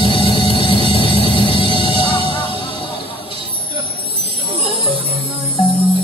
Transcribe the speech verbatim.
(no speech)